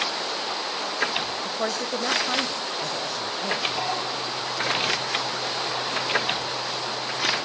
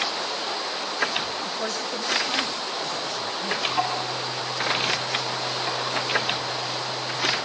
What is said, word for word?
Of course, you could not find it.